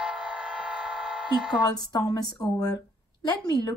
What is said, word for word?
He calls Thomas over. Let me look